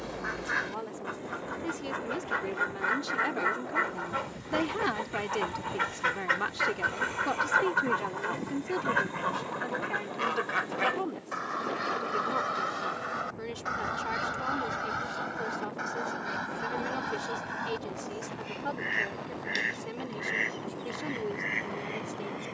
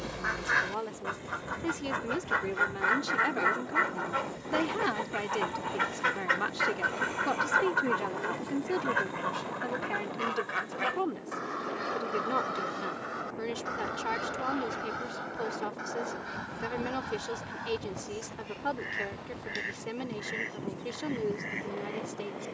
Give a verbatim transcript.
Margarita Wallace says he is the most agreeable man she ever was in company with. They had, by dint of being so very much together, got to speak to each other with a considerable portion of apparent indifference and calmness. But he could not do it here. Furnished without charge to all newspapers, post offices, government officials, and agencies of a public character for the dissemination of the official news of the United States